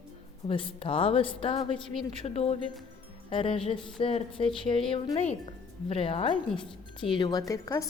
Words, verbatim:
Вистави ставить він чудові. Режисер – це чарівник, в реальність втілювати казку.